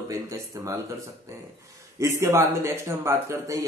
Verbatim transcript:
Pen का इस्तेमाल कर सकते हैं। इसके बाद में नेक्स्ट हम बात करते हैं